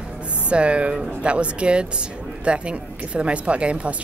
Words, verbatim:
So that was good. I think for the most part Game Pass